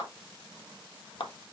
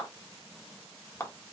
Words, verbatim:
(no speech)